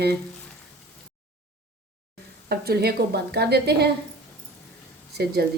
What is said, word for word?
अब चूल्हे को बंद कर देते हैं से जल्दी